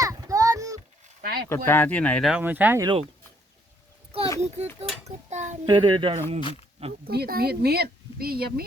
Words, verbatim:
โดนตุ๊กตาที่ไหนแล้วไม่ใช่ลูกก่อนคือตุ๊กตาเดี๋ยวเดี๋ยวเดี๋ยวมีดมีดมีดพี่อย่ามี